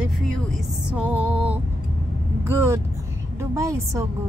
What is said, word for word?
The view is so good. Dubai is so good.